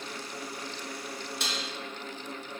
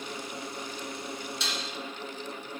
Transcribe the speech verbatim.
(no speech)